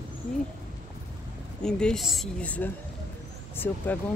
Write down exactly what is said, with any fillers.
E indecisa se eu pego